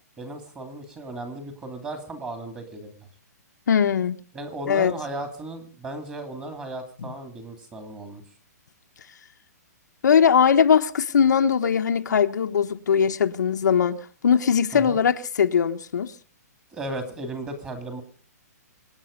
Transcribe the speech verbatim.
Benim sınavım için önemli bir konu dersem anında gelirler. Hmm, Yani onların evet. hayatının, bence onların hayatı tamamen benim sınavım olmuş. Böyle aile baskısından dolayı hani kaygı bozukluğu yaşadığınız zaman bunu Hı fiziksel hı. olarak hissediyor musunuz? Evet, elimde terleme